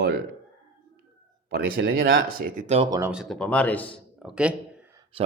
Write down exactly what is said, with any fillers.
all. Parisin lang yun ha, si Tito kung ano sa ito pamaris. Okay?